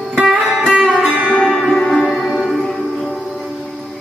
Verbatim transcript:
(no speech)